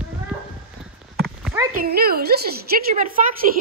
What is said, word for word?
Breaking news, this is Gingerbread Foxy here.